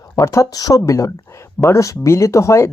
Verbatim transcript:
অর্থাৎ সম্মিলন। মানুষ মিলিত হয়